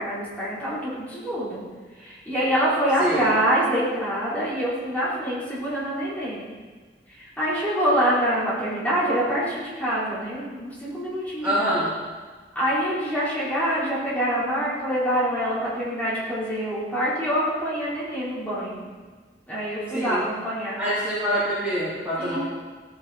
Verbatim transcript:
Carlos Carne tava tudo desnuda. E aí ela foi Sim. atrás, deitada, e eu fui na frente segurando a neném. Aí chegou lá na maternidade, era pertinho de casa, né? Uns cinco minutinhos. Uhum. Aí eles já chegaram, já pegaram a Marta, levaram ela pra terminar de fazer o parto e eu acompanhei a neném no banho. Aí eu fui Sim. lá acompanhar. Aí você vai beber, patrão?